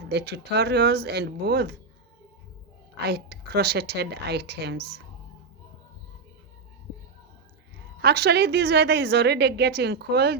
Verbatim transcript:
the tutorials and both crocheted items. Actually, this weather is already getting cold.